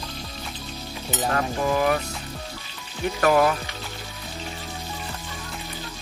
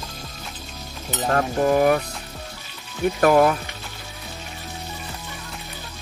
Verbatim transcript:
Kailangan. Tapos ito